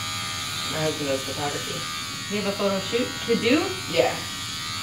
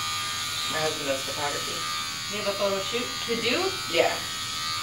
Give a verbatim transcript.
My husband does photography. You have a photo shoot to do? Yeah.